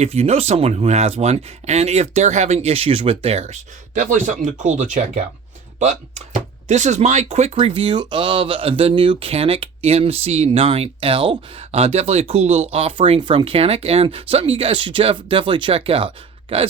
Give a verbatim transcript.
if you know someone who has one and if they're having issues with theirs. Definitely something cool to check out. But this is my quick review of the new Canik M C nine L. Uh, definitely a cool little offering from Canik and something you guys should definitely check out. Guys,